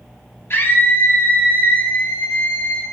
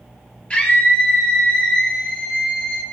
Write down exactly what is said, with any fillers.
(no speech)